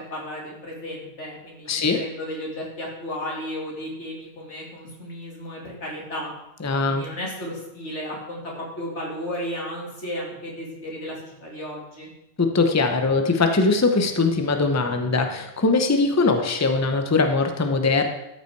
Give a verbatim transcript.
parlare del presente, quindi mi Sì. prendo degli oggetti attuali o dei temi come consumismo e precarietà. Quindi Ah. non è solo stile, racconta proprio valori, ansie e anche desideri della società di oggi. Tutto chiaro. Ti faccio giusto quest'ultima domanda: come si riconosce una natura morta moderna